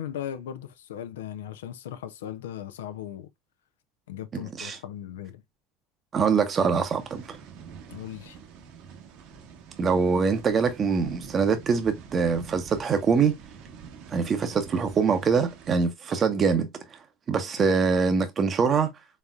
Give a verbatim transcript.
من رأيك برضو في السؤال ده يعني علشان الصراحة السؤال ده صعب وإجابته مش واضحة بالنسبة لي. هقول لك سؤال أصعب. طب قول لي. لو أنت جالك م- مستندات تثبت آه، فساد حكومي، يعني في فساد في الحكومة وكده، يعني فساد جامد، بس آه، إنك تنشرها